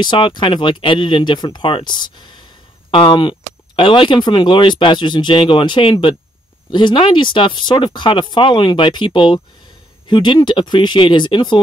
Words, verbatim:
We saw it kind of like edited in different parts. Um, I like him from Inglourious Basterds and Django Unchained, but his nineties stuff sort of caught a following by people who didn't appreciate his influence